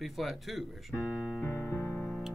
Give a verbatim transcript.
B flat two, actually.